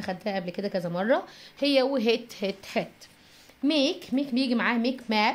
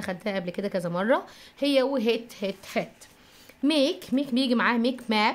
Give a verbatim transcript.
خدتها قبل كده كذا مره، هي وهيت هيت هيت. ميك ميك بيجي معاها ميك ماب